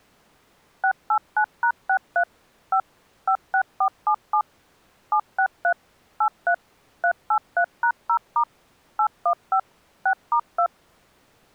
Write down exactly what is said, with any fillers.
(no speech)